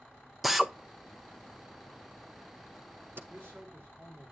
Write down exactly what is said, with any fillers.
This soap is almost